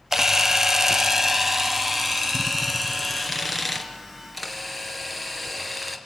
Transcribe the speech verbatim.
(no speech)